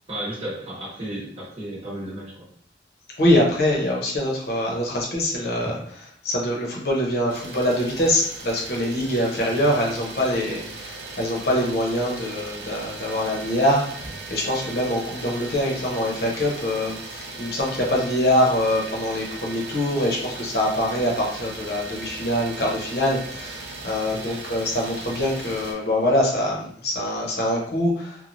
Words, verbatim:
Enfin, juste ap- enfin, après, après pas mal de matchs, quoi. Oui, après, il y a aussi un autre, un autre aspect, c'est le, ça de- le football devient un football à deux vitesses, parce que les ligues inférieures, elles n'ont pas les, elles ont pas les moyens de- d'a- d'avoir un V A R. Et je pense que même en Coupe d'Angleterre, il me semble, en F A Cup, euh, il me semble qu'il n'y a pas de V A R euh, pendant les premiers tours, et je pense que ça apparaît à partir de la demi-finale ou quart de finale. Euh, donc euh, ça montre bien que bon, voilà, ça, ça, ça a un coût.